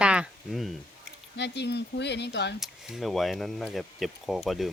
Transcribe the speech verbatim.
ตาอืมน่าจริงคุยอันนี้ก่อนไม่ไหวนั้นน่าจะเจ็บคอกว่าเดิม